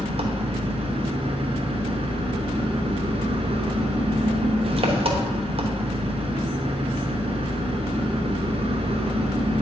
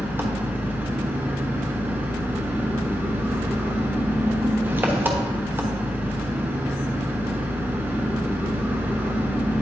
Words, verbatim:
(no speech)